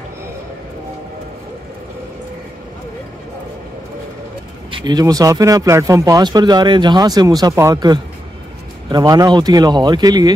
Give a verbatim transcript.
ये जो मुसाफिर हैं प्लेटफॉर्म पाँच पर जा रहे हैं, जहाँ से मूसा पार्क रवाना होती हैं लाहौर के लिए।